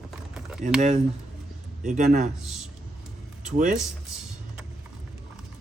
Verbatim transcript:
and then you're gonna twist